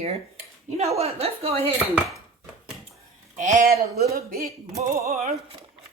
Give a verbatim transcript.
here. You know what? Let's go ahead and add a little bit more.